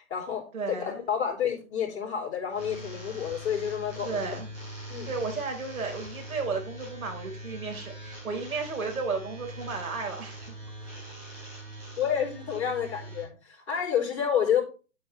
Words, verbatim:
然后对老板对你也挺好的，然后你也挺灵活的，所以就这么走。对，嗯、对我现在就是我一对我的工作不满，我就出去面试；我一面试，我就对我的工作充满了爱了。我也是同样的感觉。而且有时间我觉得